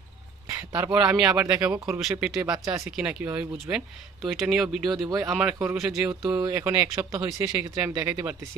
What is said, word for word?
তারপর আমি আবার দেখাবো খরগোশের পেটে বাচ্চা আছে কিনা কীভাবে বুঝবেন। তো এটা নিয়েও ভিডিও দেবো। আমার খরগোশের যেহেতু এখন এক সপ্তাহ হয়েছে সেক্ষেত্রে আমি দেখাইতে পারতেছি।